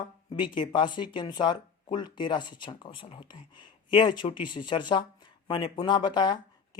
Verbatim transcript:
B के पासी के अनुसार कुल तेरह शिक्षण कौशल होते हैं। यह छोटी सी चर्चा मैंने पुनः बताया कि